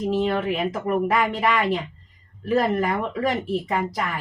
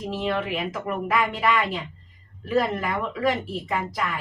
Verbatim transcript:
ทีนี้เหรียญตกลงได้ไม่ได้เนี่ยเลื่อนแล้วเลื่อนอีกการจ่าย